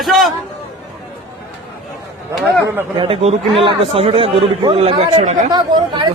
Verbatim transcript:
গরু কিনে লাগবে ছশো টাকা, গরু বিক্রি করে লাগবে একশো টাকা।